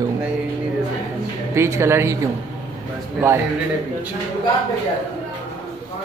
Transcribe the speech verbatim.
Peach colour ही क्यों? Bye.